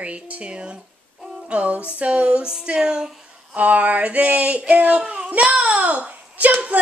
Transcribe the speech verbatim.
Tune. Oh, so still. Are they ill? No! Jump!